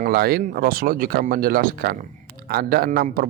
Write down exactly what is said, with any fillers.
Yang lain, Rasulullah juga menjelaskan ada enam perbuatan